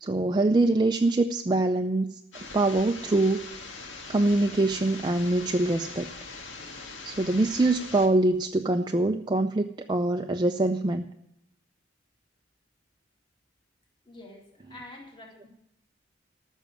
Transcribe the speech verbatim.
So, healthy relationships balance power through communication and mutual respect. So, the misused power leads to control, conflict, or resentment. Yes, and